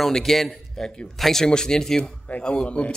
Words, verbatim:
Again, thank you. Thanks very much for the interview. Thank you. We'll, we'll